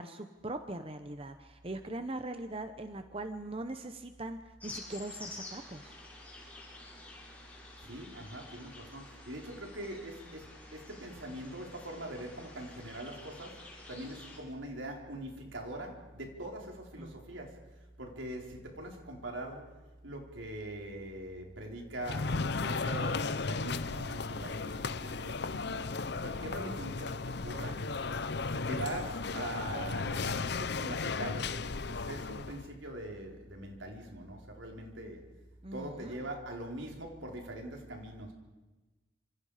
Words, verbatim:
su propia realidad. Ellos crean una realidad en la cual no necesitan ni siquiera usar zapatos. Sí, ajá, tienes razón. Y de hecho creo que es, es, este pensamiento, esta forma de ver como tan general las cosas, también es como una idea unificadora de todas esas filosofías. Porque si te pones a comparar lo que predica es un principio de, de mentalismo, ¿no? O sea, realmente todo te lleva a lo mismo por diferentes caminos.